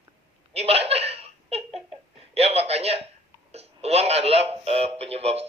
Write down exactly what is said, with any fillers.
Gimana? Ya makanya uang adalah uh, penyebab